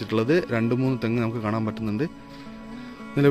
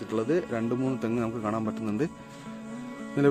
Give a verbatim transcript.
ുള്ളത് രണ്ട് മൂന്ന് തെങ്ങ് നമുക്ക് കാണാൻ പറ്റുന്നുണ്ട്.